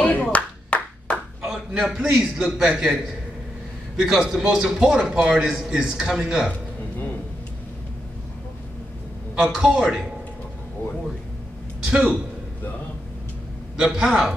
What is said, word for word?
Oh, now please look back at, because the most important part is, is coming up. Mm-hmm. According, According to the, the power